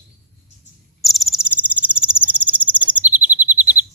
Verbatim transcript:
(no speech)